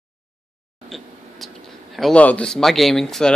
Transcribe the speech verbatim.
Hello, this is my gaming setup.